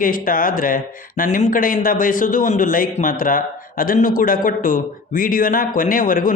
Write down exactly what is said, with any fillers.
ಇಷ್ಟ ಆದರೆ ನಾನು ನಿಮ್ಮ ಕಡೆಯಿಂದ ಬಯಸೋದು ಒಂದು ಲೈಕ್ ಮಾತ್ರ. ಅದನ್ನು ಕೂಡ ಕೊಟ್ಟು ವಿಡಿಯೋನ ಕೊನೆವರೆಗೂ